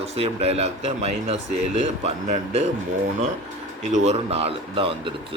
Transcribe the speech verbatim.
Same dialogue minus ஏழு பன்னெண்டு மூணு இது ஒரு நாலு தான் வந்துடுச்சு.